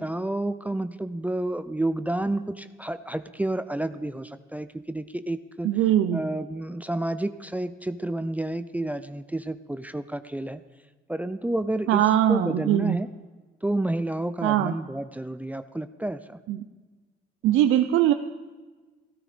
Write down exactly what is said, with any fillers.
बचाव का मतलब अ, योगदान कुछ ह हटके और अलग भी हो सकता है क्योंकि देखिए एक हुँ। अम, सामाजिक सा एक चित्र बन गया है कि राजनीति सिर्फ़ पुरुषों का खेल है। परंतु अगर इसको हाँ, बदलना हुँ। है, तो महिलाओं का हाँ। आगमन बहुत ज़रूरी है। आपको लगता है ऐसा? हुँ। जी, बिल्कुल